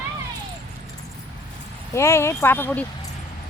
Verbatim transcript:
ஏய் ஏய் பாப்பா புடி